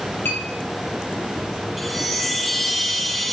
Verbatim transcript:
(no speech)